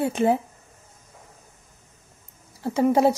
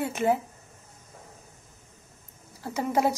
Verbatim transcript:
घेतलाय. आता मी त्याला